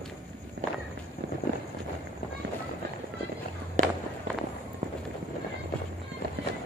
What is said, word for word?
(no speech)